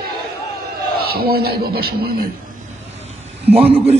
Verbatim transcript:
সময় নাই বাবা, সময় নাই। মহানগরী